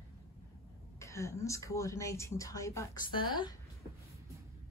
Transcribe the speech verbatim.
Curtains coordinating tie backs there.